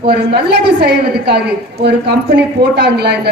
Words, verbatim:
ஒரு நல்லது செய்வதற்காக ஒரு கம்பெனி போட்டாங்களா இந்த